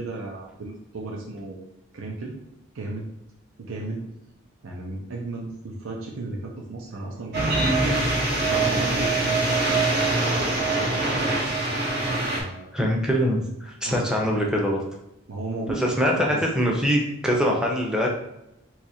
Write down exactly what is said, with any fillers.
طبق اسمه كرينكل. جامد جامد يعني، من اجمد الفرايد تشيكن اللي اكلته في مصر. انا اصلا كرينكل ما سمعتش عنه قبل كده برضه، ما هو بس موجود. سمعت حتة إنه في كذا محل دلوقتي